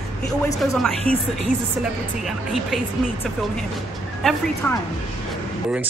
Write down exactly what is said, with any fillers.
He always goes on like he's he's a celebrity and he pays me to film him every time. We're in